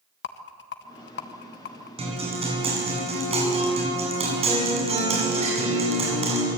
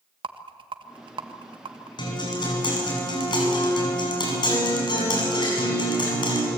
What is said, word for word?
(no speech)